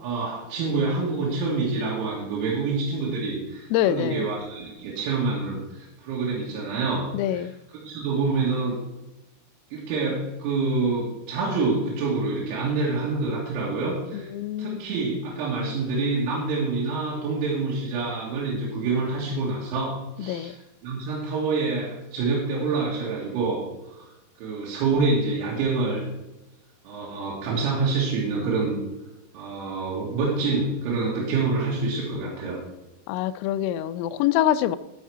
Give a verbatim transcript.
어 친구의 한국은 처음이지라고 하는 그 외국인 친구들이 한국에 네네. 와서 이렇게 체험하는 프로그램 있잖아요. 네. 거기서도 보면은 이렇게 그 자주 그쪽으로 이렇게 안내를 하는 것 같더라고요. 음. 특히 아까 말씀드린 남대문이나 동대문 시장을 이제 구경을 하시고 나서 네. 남산타워에 저녁 때 올라가셔 가지고 그 서울의 이제 야경을 어 감상하실 수 있는 그런 어 멋진 그런 어떤 경험을 할 수 있을 것 같아요. 아 그러게요. 이거 혼자 가지